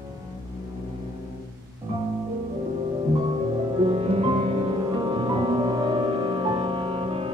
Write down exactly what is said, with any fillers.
(no speech)